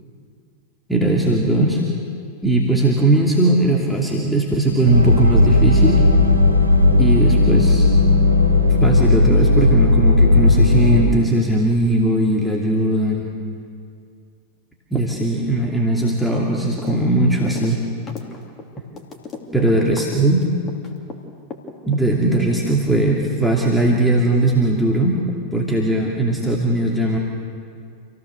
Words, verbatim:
Era esos dos. Y pues al comienzo era fácil, después se pone un poco más difícil y después fácil otra vez porque uno como que conoce gente, se hace amigo y le ayudan. Y así en, en esos trabajos es como mucho así. Pero de resto, de, de resto fue fácil. Hay días donde es muy duro porque allá en Estados Unidos llama